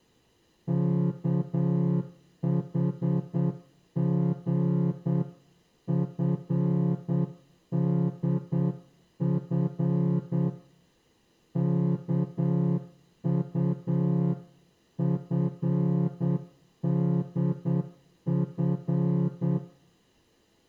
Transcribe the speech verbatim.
(no speech)